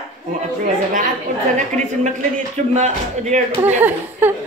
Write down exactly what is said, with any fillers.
وأقول لك أنا عاد قلت أنا كريت الماكلة ديال تما ديال